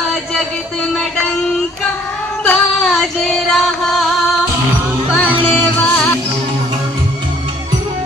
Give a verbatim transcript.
जगत में डंका बाज रहा।